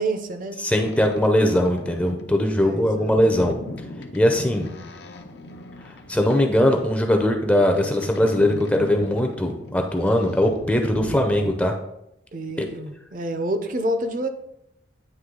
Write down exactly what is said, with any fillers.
Experiência, né? sem ter alguma lesão, entendeu? Todo É jogo é isso alguma aí. lesão. E assim, se eu não me engano, um jogador da, da seleção brasileira que eu quero ver muito atuando é o Pedro do Flamengo, tá? E- Pedro. É outro que volta de lesão.